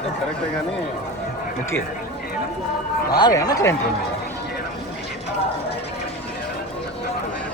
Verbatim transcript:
కరెక్టే కానీ ఓకే వెనకరేంటి